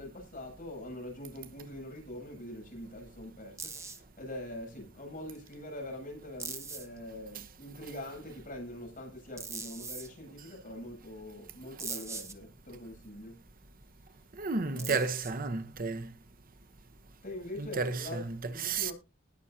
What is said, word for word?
Nel passato hanno raggiunto un punto di non ritorno in cui le civiltà si sono perse, ed è, sì, è un modo di scrivere veramente, veramente intrigante, ti prende nonostante sia appunto una materia scientifica, però è molto, molto bello da leggere, te lo consiglio. Mm, interessante. E invece, interessante. La,